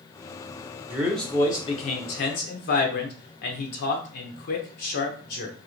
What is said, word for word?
Drew's voice became tense and vibrant, and he talked in quick, sharp jerks.